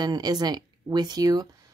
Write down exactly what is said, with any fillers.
isn't with you,